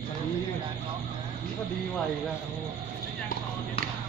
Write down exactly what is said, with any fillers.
ดีนี่ก็ดีไว้กัน